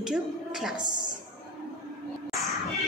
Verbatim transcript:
YouTube class.